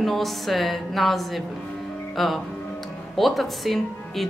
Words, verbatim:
Nose naziv uh, otac, sin i